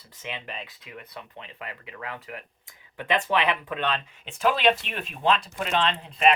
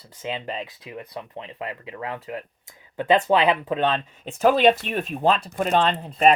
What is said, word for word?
some sandbags too at some point if I ever get around to it. But that's why I haven't put it on. It's totally up to you if you want to put it on. In fact,